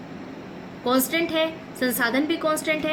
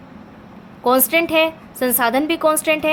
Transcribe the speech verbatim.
constant है, संसाधन भी कांस्टेंट है,